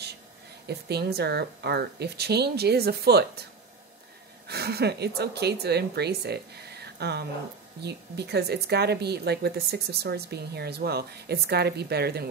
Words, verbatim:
If things are, are if change is afoot, it's okay to embrace it. Um, you, because it's got to be, like with the Six of Swords being here as well, it's got to be better than